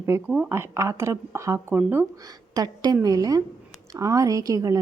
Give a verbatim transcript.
ಬೇಕು ಆ ಥರ ಹಾಕ್ಕೊಂಡು ತಟ್ಟೆ ಮೇಲೆ ಆ ರೇಖೆಗಳನ್ನು